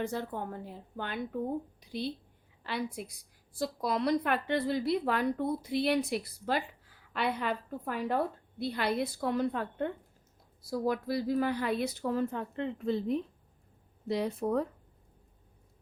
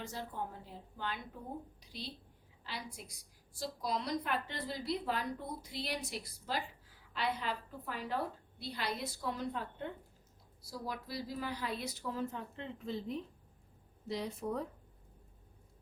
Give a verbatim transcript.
are common here, one, two, three and six. So common factors will be one, two, three and six, but I have to find out the highest common factor. So what will be my highest common factor? It will be, therefore